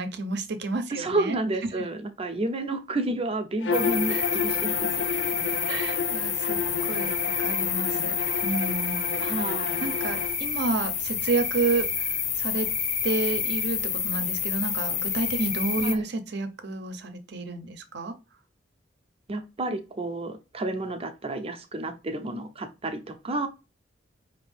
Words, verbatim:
な気もしてきますよそうなね。んです。なんか夢の国は貧乏人には厳しいです。いや、すっごいわかります。うん。はい。なんか今節約されているってことなんですけど、なんか具体的にどういうはい。節約をされているんですか？やっぱりこう、食べ物だったら安くなってるものを買ったりとか